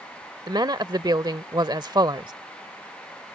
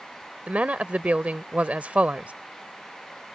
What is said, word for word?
The manner of the building was as follows.